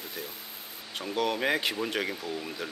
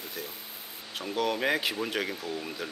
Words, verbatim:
보세요. 점검의 기본적인 부분들